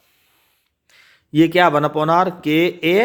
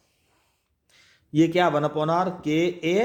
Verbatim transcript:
ये क्या one upon are के ए